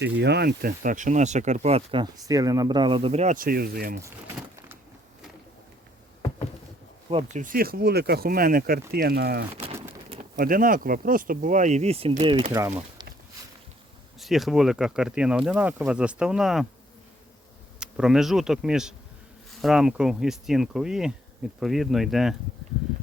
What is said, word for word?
Гляньте, так що наша Карпатка сили набрала добрячою зиму. Хлопці, у всіх вуликах у мене картина одинакова, просто буває вісім-дев'ять рамок. У всіх вуликах картина одинакова, заставна, промежуток між рамкою і стінкою і відповідно йде